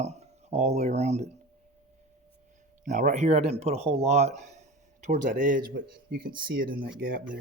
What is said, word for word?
all the way around it. Now right here I didn't put a whole lot towards that edge, but you can see it in that gap there.